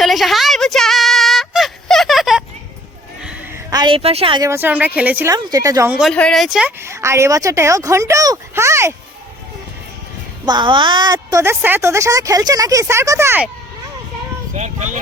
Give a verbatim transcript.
চলে এসে হাই বুচা। আর এই পাশে আগের বছর আমরা খেলেছিলাম, যেটা জঙ্গল হয়ে রয়েছে। আর এবছরটাও ঘন্টু হাই বাবা, তোদের স্যার তোদের সাথে খেলছে নাকি? স্যার কোথায়?